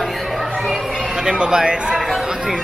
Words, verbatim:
Ating babae sa